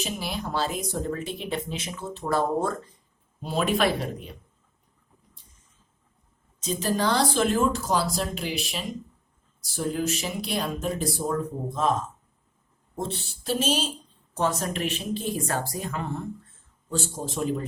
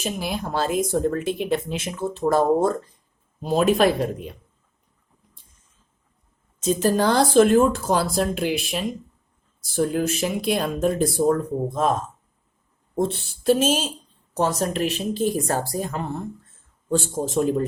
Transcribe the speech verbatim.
ने हमारी सोल्युबिलिटी की डेफिनेशन को थोड़ा और मॉडिफाई कर दिया। जितना सोल्यूट कॉन्सेंट्रेशन सॉल्यूशन के अंदर डिसोल्व होगा उतनी कॉन्सेंट्रेशन के हिसाब से हम उसको सोल्युबिलिटी